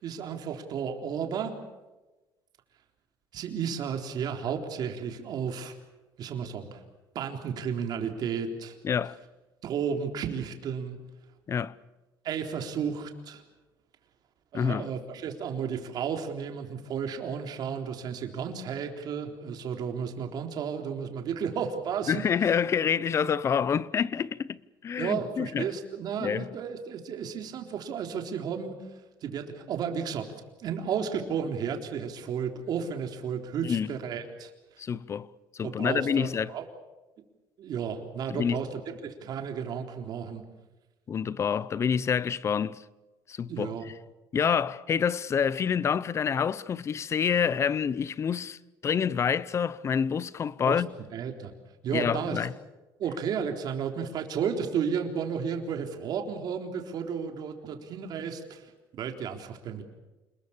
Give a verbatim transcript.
ist einfach da, aber sie ist auch sehr hauptsächlich auf, wie soll man sagen, Bandenkriminalität, ja. Drogengeschichten, ja. Eifersucht. Also, verstehst einmal die Frau von jemandem falsch anschauen, da sind sie ganz heikel, also da muss man ganz, da muss man wirklich aufpassen. Okay, rede ich aus Erfahrung. Ja, verstehst du? Nein, ja. es, es ist einfach so, also sie haben die Werte, aber wie gesagt, ein ausgesprochen herzliches Volk, offenes Volk, hilfsbereit. Super, super, da, nein, da bin ich sehr. Ja, nein, da, da brauchst du wirklich keine Gedanken machen. Wunderbar, da bin ich sehr gespannt. Super. Ja. Ja, hey, das, äh, vielen Dank für deine Auskunft. Ich sehe, ähm, ich muss dringend weiter. Mein Bus kommt bald. Weiter. Ja, ja, das. Okay, Alexander, hat mich gefreut. Solltest du irgendwann noch irgendwelche Fragen haben, bevor du dort, dorthin reist, melde dich einfach bei mir.